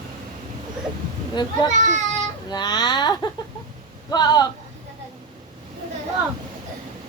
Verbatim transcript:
Nag-practice. Na. Go. Go.